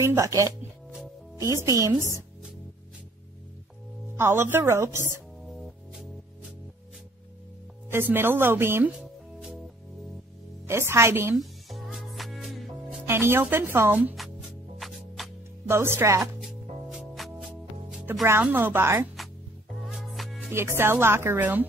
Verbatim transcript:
green bucket, these beams, all of the ropes, this middle low beam, this high beam, any open foam, low strap, the brown low bar, the Excel locker room,